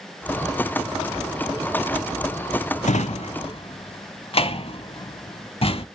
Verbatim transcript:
(no speech)